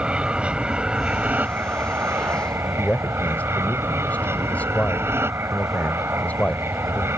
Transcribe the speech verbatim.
The effort points beneath him was to be described from a man and his wife.